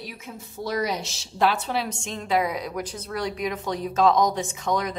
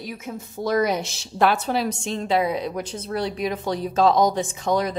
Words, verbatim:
you can flourish. That's what I'm seeing there, which is really beautiful. You've got all this color